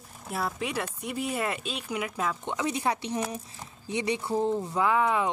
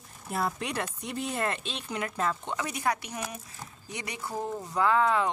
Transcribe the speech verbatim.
यहाँ पे रस्सी भी है। एक मिनट मैं आपको अभी दिखाती हूँ। ये देखो, वाह।